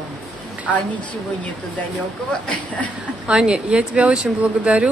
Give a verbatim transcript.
А ничего нету далекого. Аня, я тебя очень благодарю.